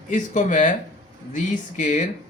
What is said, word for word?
इसको मैं जी स्केयर